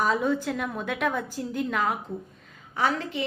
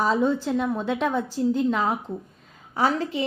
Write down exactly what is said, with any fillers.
ఆలోచన మొదట వచ్చింది నాకు. అందుకే